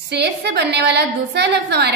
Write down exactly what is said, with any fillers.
शेष से बनने वाला दूसरा लफ्ज हमारे